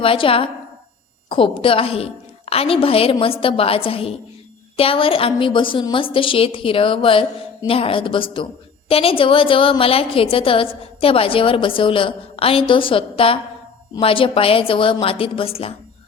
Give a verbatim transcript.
देवाच्या खोपटं आहे आणि बाहेर मस्त बाज आहे, त्यावर आम्ही बसून मस्त शेत हिरवळ न्याहाळत बसतो. त्याने जवळजवळ मला खेचतच त्या बाजेवर बसवलं आणि तो स्वतः माझ्या पायाजवळ मातीत बसला.